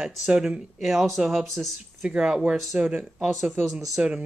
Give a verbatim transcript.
Sodium, it also helps us figure out where sodium also fills in the sodium